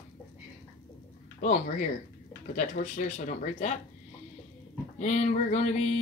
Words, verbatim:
Boom, we're here. Put that torch there so I don't break that. And we're going to be